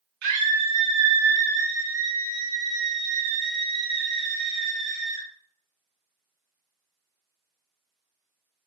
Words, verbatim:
(no speech)